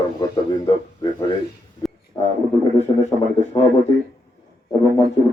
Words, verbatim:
কর্মকর্তাবৃন্দ, referee, football ফেডারেশনের সম্মানিত সভাপতি এবং মঞ্চ